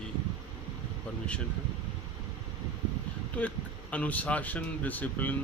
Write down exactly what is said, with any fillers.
Permission है। तो एक अनुशासन, डिसिप्लिन